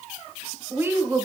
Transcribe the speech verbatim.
we will